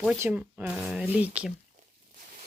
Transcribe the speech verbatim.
потім е, ліки.